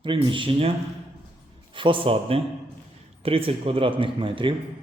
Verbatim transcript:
Приміщення фасадне, тридцять квадратних метрів.